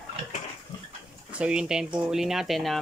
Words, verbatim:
So, hintayin po uli natin na